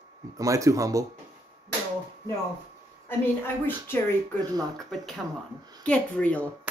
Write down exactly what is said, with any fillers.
Am I too humble? No, no. I mean, I wish Jerry good luck, but come on, get real.